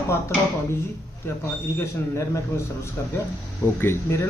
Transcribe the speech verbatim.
ਪਾਤੜਾ ਪਾ ਲਈ ਜੀ ਤੇ ਆਪਾਂ ਇਰੀਗੇਸ਼ਨ ਨਹਿਰ ਮਹਿਕਮੇ ਨੂੰ ਸਰਵਿਸ ਕਰਦੇ ਆ। ਓਕੇ ਜੀ। ਮੇਰੇ